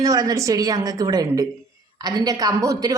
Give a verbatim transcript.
എന്ന് പറയുന്നൊരു ചെടി ഞങ്ങൾക്ക് ഇവിടെ ഉണ്ട്. അതിൻ്റെ കമ്പ് ഒത്തിരി